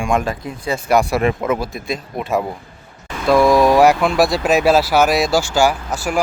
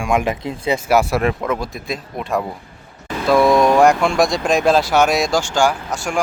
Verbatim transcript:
মালটা কিনছি আজকে আসরের পরবর্তীতে উঠাবো। তো এখন বাজে প্রায় বেলা সাড়ে দশটা। আসলে